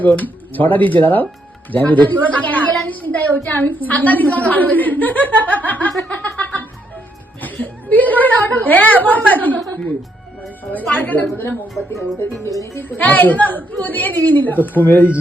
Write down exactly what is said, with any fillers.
ছটা দিচ্ছে দাঁড়াও যাই আমি দেখি মোমবাতি